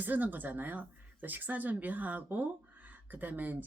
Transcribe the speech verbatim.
쓰는 거잖아요. 그래서 식사 준비하고 그 다음에